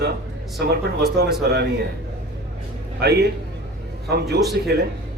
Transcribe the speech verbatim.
समर्पण वास्तव में सराहनीय है। आइए हम जोश से खेलें।